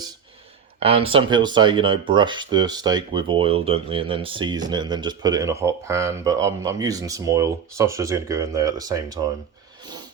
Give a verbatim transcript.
And some people say, you know, brush the steak with oil, don't they, and then season it and then just put it in a hot pan. But I'm, I'm using some oil. Sausages are going to go in there at the same time.